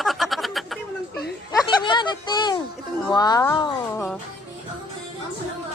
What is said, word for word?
Itim yan, itim. Wow.